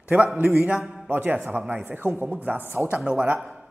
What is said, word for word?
Thế bạn lưu ý nhá, đó chính là sản phẩm này sẽ không có mức giá sáu trăm đâu bạn ạ.